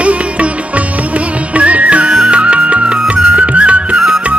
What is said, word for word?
(no speech)